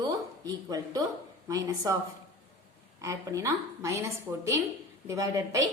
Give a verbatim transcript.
two equal to minus of add பண்ணினா minus fourteen divided by